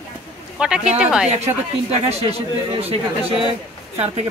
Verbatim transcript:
কটা খেতে হয়? একসাথে তিনটা খায়, সেক্ষেত্রে সে চার থেকে